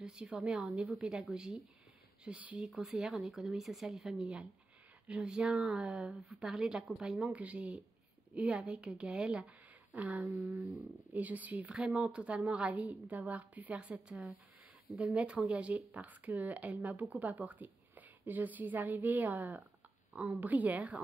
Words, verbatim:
Je suis formée en évopédagogie. Je suis conseillère en économie sociale et familiale. Je viens euh, vous parler de l'accompagnement que j'ai eu avec Gaëlle. Euh, et je suis vraiment totalement ravie d'avoir pu faire cette... Euh, de m'être engagée parce qu'elle m'a beaucoup apporté. Je suis arrivée euh, en Brière,